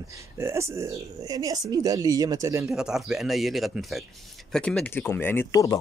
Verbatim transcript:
يعني اسمده اللي هي مثلا اللي غتعرف بان هي اللي غتنفعك. فكما قلت لكم يعني التربه